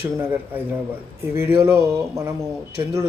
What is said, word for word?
నగర్ హైదరాబాద్. ఈ వీడియోలో మనము చంద్రుడు